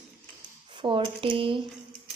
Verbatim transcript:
forty